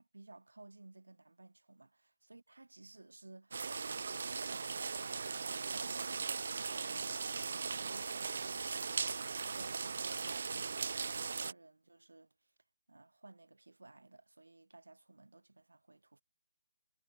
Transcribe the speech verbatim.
比较靠近这个南半球嘛，所以它即使是人就是呃患那个皮肤癌的，所以大家出门都基本上会涂